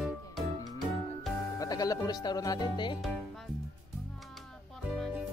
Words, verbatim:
Mm. Matagal na pong restaurant natin, te?